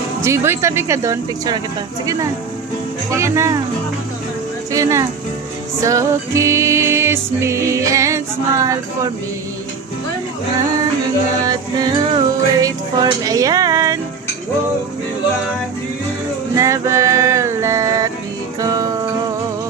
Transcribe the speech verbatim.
J-boy, tabi ka doon. Picture kita. Sige na. Sige na. Sige na. So kiss me and smile for me. I'm not no wait for me. Ayan. Never let me go.